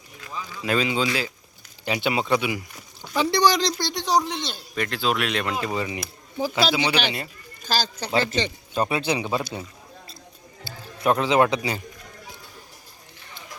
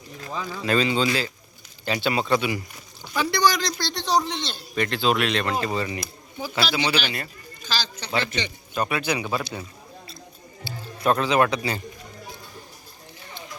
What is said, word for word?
नवीन गोंदले यांच्या मकरातून बंटी भोयरनी पेटी चोरलेली आहे. पेटी चोरलेली आहे बंटी भोयरनी. कंच मोदक आणि बर्फी चॉकलेटचे का बर्फी चॉकलेटचं वाटत नाही.